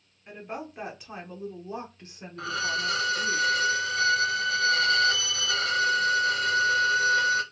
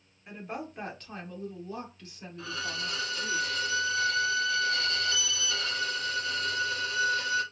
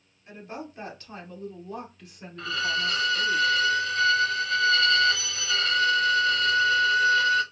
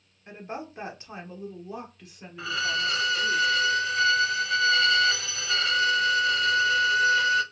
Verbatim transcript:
At about that time a little lock descended upon our stage.